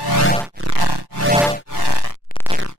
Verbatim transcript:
(no speech)